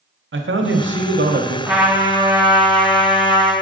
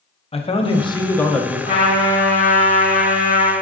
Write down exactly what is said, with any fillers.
I found him seated on a bench.